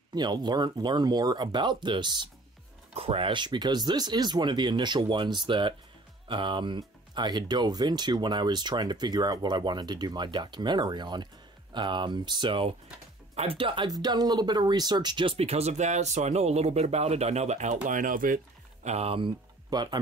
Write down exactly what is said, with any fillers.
you know, learn learn more about this crash, because this is one of the initial ones that um, I had dove into when I was trying to figure out what I wanted to do my documentary on. Um, so I've done I've done a little bit of research just because of that, so I know a little bit about it. I know the outline of it, um, but I'm